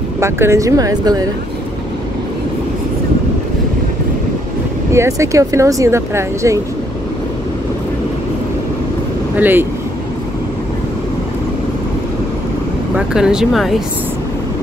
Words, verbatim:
Bacana demais, galera. E essa aqui é o finalzinho da praia, gente. Olha aí. Bacana demais.